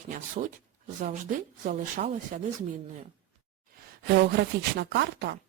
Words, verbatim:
їхня суть завжди залишалася незмінною. Географічна карта